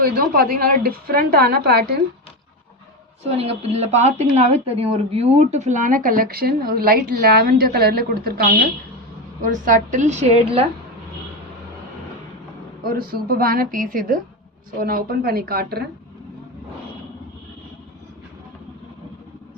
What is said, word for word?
இதுவும் பார்த்தீங்கன்னா டிஃப்ரெண்ட்டான பேட்டர்ன். ஸோ நீங்கள் இதில் பார்த்தீங்கன்னாவே தெரியும் ஒரு பியூட்டிஃபுல்லான கலெக்ஷன். ஒரு லைட் லாவெண்டர் கலரில் கொடுத்துருக்காங்க, ஒரு சட்டில் ஷேடில் ஒரு சூப்பரான பீஸ் இது. ஸோ நான் ஓப்பன் பண்ணி காட்டுறேன்.